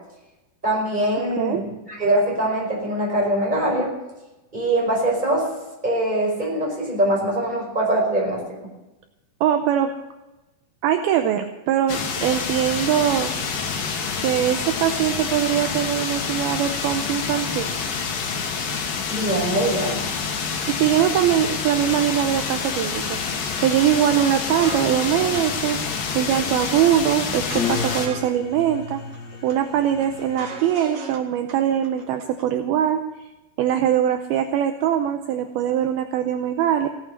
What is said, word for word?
También uh-huh. radiográficamente tiene una cardiomegalia. Y en base a esos eh, signos y síntomas, más o menos, ¿cuál fue tu diagnóstico? Oh, pero hay que ver, pero entiendo que ese paciente podría tener necesidad de pompa infantil. Bien, bien. Y siguiendo también la misma línea de la casa clínica, que llega igual un lactante de dos meses, un llanto agudo, esto pasa cuando se alimenta, una palidez en la piel que aumenta al alimentarse por igual. En la radiografía que le toman se le puede ver una cardiomegalia